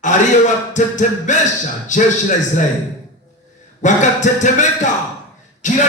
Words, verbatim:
aliyewatetemesha jeshi la Israeli, wakatetemeka kila